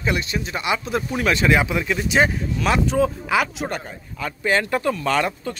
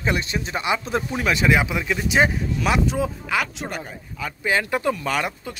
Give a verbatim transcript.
Collection যেটা আট পাতার পূর্ণিমা শাড়ি আপনাদেরকে দিচ্ছে মাত্র আটশো টাকায়। আর প্যান্টটা তো মারাত্মক